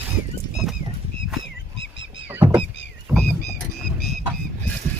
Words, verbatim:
(no speech)